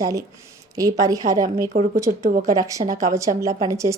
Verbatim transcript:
ఈ పరిహారం మీ కొడుకు చుట్టూ ఒక రక్షణ కవచంలా పనిచేస్తుంది.